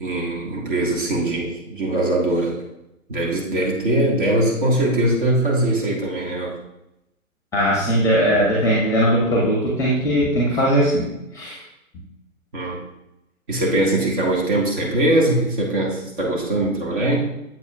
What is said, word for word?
em empresa assim de, de envasadora. Deve, deve ter, delas com certeza deve fazer isso aí também, né? Assim, de- é, dependendo do produto, tem que, tem que fazer assim. Hum. E você pensa em ficar muito tempo sem empresa? O que você pensa? Você está gostando de trabalhar aí?